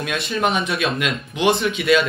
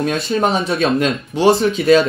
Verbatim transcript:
보며 실망한 적이 없는 무엇을 기대해야